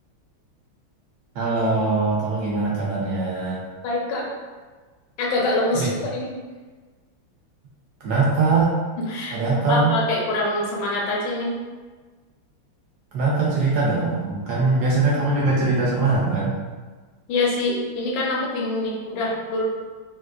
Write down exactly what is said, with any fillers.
Halo, kamu gimana kabarnya? Baik, Kak. Agak-agak lemes Eh, juga ini. kenapa? Ada apa? Apa kayak kurang semangat aja nih. Kenapa cerita dong? Kan biasanya kamu juga cerita sama aku kan? Iya sih, ini kan aku bingung nih. Udah, lul-